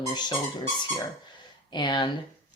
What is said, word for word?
your shoulders here. And